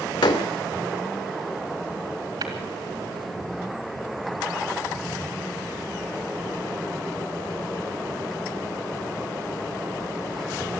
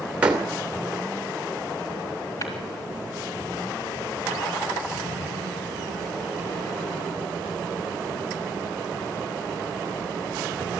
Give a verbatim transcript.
(no speech)